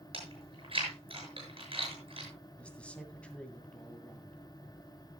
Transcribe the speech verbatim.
is the secretary looked all around.